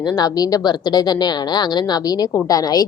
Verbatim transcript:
ഇന്ന് നബീന്റെ ബർത്ത്ഡേ തന്നെയാണ്. അങ്ങനെ നബീനെ കൂട്ടാനായി